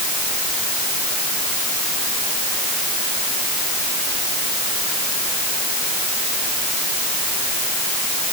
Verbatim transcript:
(no speech)